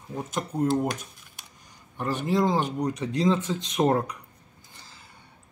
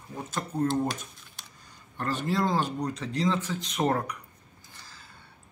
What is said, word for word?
Вот такую вот. Размер у нас будет одиннадцать сорок.